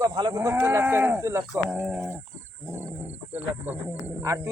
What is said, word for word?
ভালো করে চলে আসতো চলে আসতো চলে আসতো আর